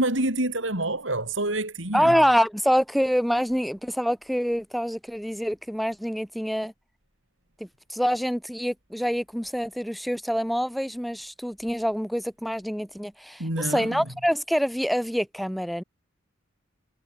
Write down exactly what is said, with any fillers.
Mas ninguém tinha telemóvel, só eu é que tinha. Ah, pensava que mais ninguém, pensava que estavas a querer dizer que mais ninguém tinha, tipo, toda a gente ia, já ia começando a ter os seus telemóveis, mas tu tinhas alguma coisa que mais ninguém tinha. Não sei, na Não. altura sequer havia, havia câmara.